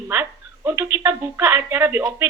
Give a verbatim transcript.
Mas, untuk kita buka acara B O P